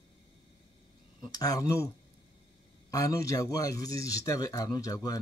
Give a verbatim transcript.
Arnaud. Arnaud Diagoua, je vous ai dit, j'étais avec Arnaud Diagoua.